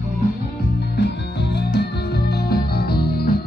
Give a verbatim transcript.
(no speech)